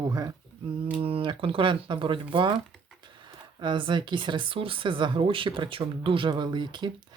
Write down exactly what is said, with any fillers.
Друге. Конкурентна боротьба за якісь ресурси, за гроші, причому дуже великі.